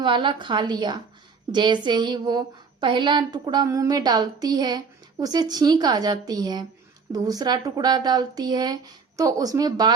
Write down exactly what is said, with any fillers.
वाला खा लिया। जैसे ही वो पहला टुकड़ा मुंह में डालती है उसे छींक आ जाती है, दूसरा टुकड़ा डालती है तो उसमें बाल